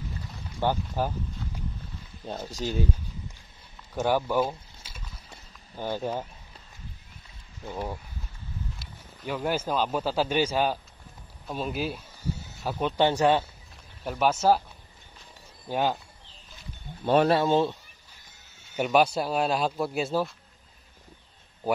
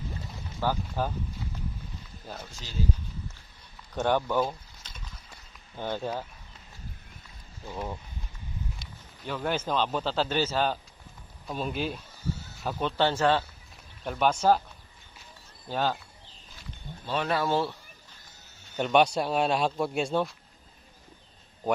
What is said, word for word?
baka, ya si kerabaw, ada. So, yo guys, nang abot ata diri sa among hakutan sa kalbasa. Ya, mao na among kalbasa nga nahakot guys no.